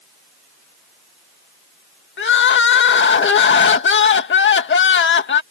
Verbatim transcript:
(no speech)